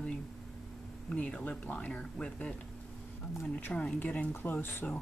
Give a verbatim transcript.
really need a lip liner with it. I'm going to try and get in close so